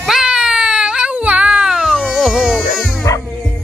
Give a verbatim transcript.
ว้าวว้าวโอ้โห